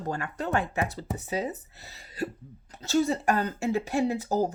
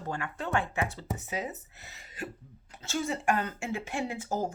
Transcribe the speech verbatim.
And I feel like that's what this is. Choosing um, independence over